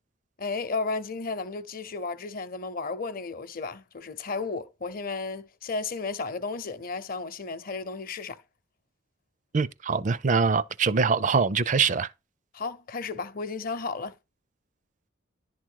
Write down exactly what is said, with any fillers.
哎，要不然今天咱们就继续玩之前咱们玩过那个游戏吧，就是猜物。我现在现在心里面想一个东西，你来想我心里面猜这个东西是啥。嗯，好的，那准备好的话，我们就开始了。好，开始吧，我已经想好了。